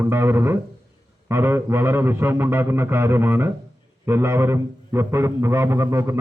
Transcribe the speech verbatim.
ഉണ്ടാവരുത്. അത് വളരെ വിഷമമുണ്ടാക്കുന്ന കാര്യമാണ്. എല്ലാവരും എപ്പോഴും മുഖാമുഖം നോക്കുന്ന